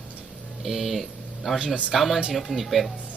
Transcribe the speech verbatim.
Eh, a ver si nos escaman, si no pues ni pedo.